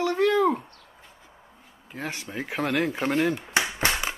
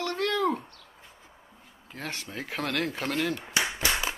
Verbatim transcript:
All of you. Yes, mate, coming in, coming in.